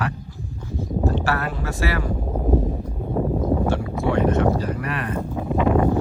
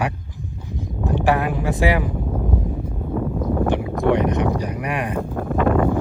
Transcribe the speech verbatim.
ผักต่างๆมาแซมต้นกล้วยนะครับอย่างหน้า